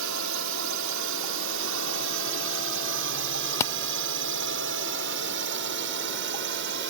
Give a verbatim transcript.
(no speech)